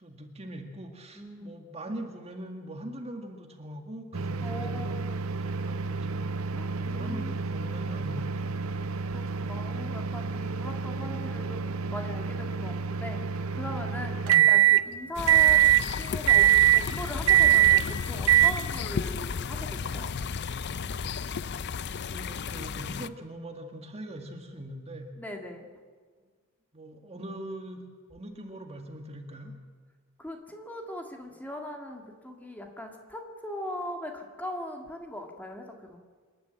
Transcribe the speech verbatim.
또 느낌이 있고 뭐 음. 많이 보면은 뭐 한두 명 정도 정하고 그 어. 많이 오게 되는 것 같은데 그러면은 약간 그 인사 팀에서 업무를 하게 되면은 보통 어떤 업무를 하게 될까요? 기업 규모마다 좀 차이가 있을 수 있는데 네네. 뭐 어느 어느 규모로 말씀을 드릴까요? 그 친구도 지금 지원하는 그쪽이 약간 스타트업에 가까운 편인 것 같아요, 해석해도.